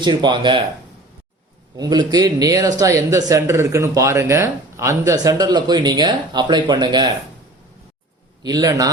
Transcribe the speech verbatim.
வச்சிருப்பாங்க. உங்களுக்கு நியரஸ்டா எந்த சென்டர் இருக்குன்னு பாருங்க, அந்த சென்டர்ல போய் நீங்க அப்ளை பண்ணுங்க. இல்லைன்னா